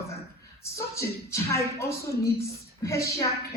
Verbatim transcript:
Such a child also needs special care.